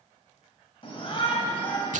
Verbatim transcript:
(no speech)